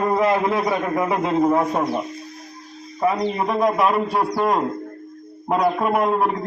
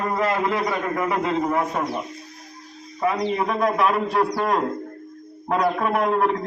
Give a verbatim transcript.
విలేకరు అక్కడికి వెళ్ళడం జరిగింది వాస్తవంగా. కానీ ఈ విధంగా దాడులు చేస్తే మరి అక్రమాలను మనకి